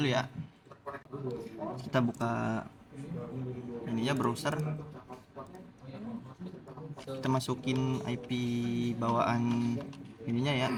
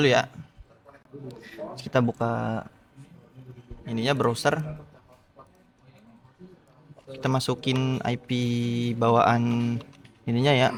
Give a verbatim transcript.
ya. Kita buka ininya browser. Kita masukin I P bawaan ininya ya,